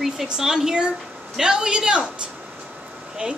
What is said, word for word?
prefix on here? No, you don't. Okay.